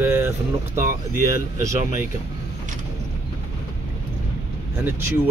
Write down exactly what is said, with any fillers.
في النقطة ديال جامايكا. هنا تشيو